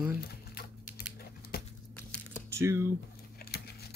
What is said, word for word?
One, two,